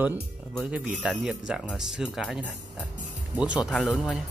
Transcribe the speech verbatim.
lớn với cái vỉ tản nhiệt dạng xương cá như này. Đấy. bốn sổ than lớn các bác nhé.